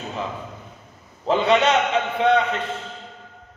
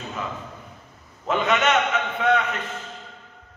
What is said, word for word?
والغلاء الفاحش